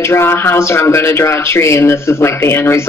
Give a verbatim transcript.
draw a house or I'm going to draw a tree, and this is like the end result.